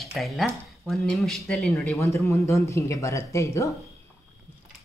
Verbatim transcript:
ಆಗ್ತಾ ಇಲ್ಲ. ಒಂದು ನಿಮಿಷದಲ್ಲಿ ನೋಡಿ ಒಂದ್ರ ಮುಂದೊಂದು ಹೀಗೆ ಬರುತ್ತೆ. ಇದು